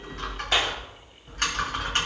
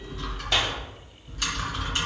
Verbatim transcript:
(no speech)